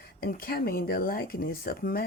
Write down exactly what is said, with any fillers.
and came in the likeness of man.